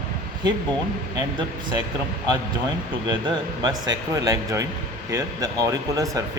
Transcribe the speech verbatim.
Hip bone and the sacrum are joined together by sacroiliac joint. Here the auricular surface